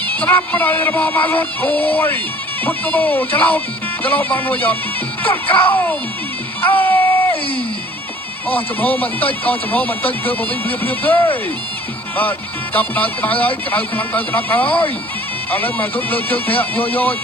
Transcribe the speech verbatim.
Trap pada di bawah masuk. Oi, betul celaut, celaut bang Nuyan. Terkau. Oi. Oh, jempol mantek, oh jempol mantek ke bawah ini beliau deh. Bah, jap nak kenal, kenal kenal kenal kenal. Alai masuk leuceur thea nhoi nhoi.